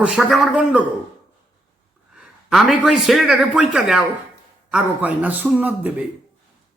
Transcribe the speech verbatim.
ওর সাথে আমার গন্ডগোল। আমি কই ছেলেটারে পয়সা দাও, আর ও কয় না সুন্নত দেবে।